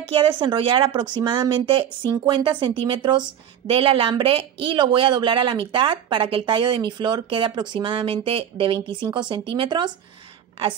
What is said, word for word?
aquí a desenrollar aproximadamente cincuenta centímetros del alambre y lo voy a doblar a la mitad para que el tallo de mi flor quede aproximadamente de veinticinco centímetros. Así